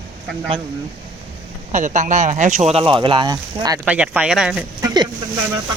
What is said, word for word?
ตั้งได้ผมถ้าจะตั้งได้ไหมให้โชว์ตลอดเวลานะอาจจะประหยัดไฟก็ได้ตั้งได้ไหมตั้ง